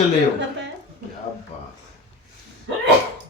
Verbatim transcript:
ले क्या बात।